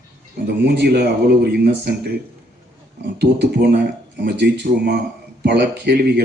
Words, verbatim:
அந்த மூஞ்சியில் அவ்வளோ ஒரு இன்னசென்ட்டு, தோற்று போன நம்ம ஜெயிச்சிருவோமா பல கேள்விகள்